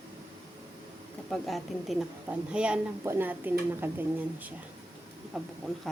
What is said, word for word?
kapag atin tinakpan. Hayaan lang po natin na nakaganyan siya. Nakabuko, naka